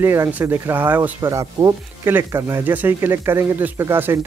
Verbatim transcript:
रंग से दिख रहा है उस पर आपको क्लिक करना है। जैसे ही क्लिक करेंगे तो इस प्रकार से